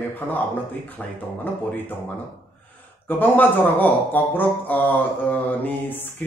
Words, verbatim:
Fano abna tui khlai tong mana pori tong mana. Gabang ma jorago kokrok ni